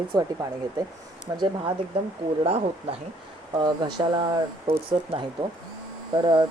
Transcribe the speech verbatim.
एक वाटी पाणी घेते म्हणजे भात एकदम कोरडा होत नाही, घशाला टोचत नाही तो. तर